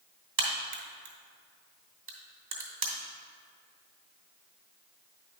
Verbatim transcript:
(no speech)